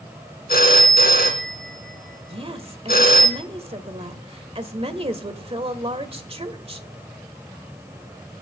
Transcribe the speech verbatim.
Yes, ever so many, said the lad. As many as would fill a large church.